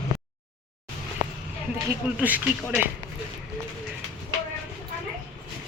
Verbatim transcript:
দেখি কুলটুস কি করে।